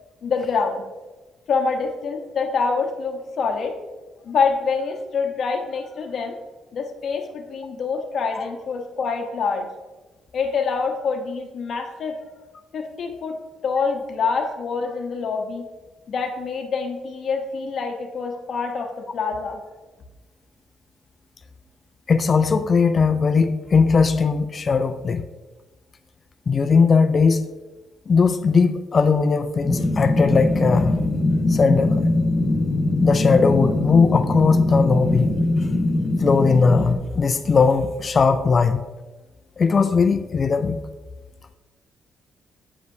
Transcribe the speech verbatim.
The ground. From a distance, the towers looked solid, but when you stood right next to them, the space between those tridents was quite large. It allowed for these massive fifty foot tall glass walls in the lobby that made the interior feel like it was part of the plaza. It's also create a very interesting shadow play. During the days, those deep aluminum fins acted like a sand. The shadow would move across the lobby floor in a, this long, sharp line. It was very rhythmic.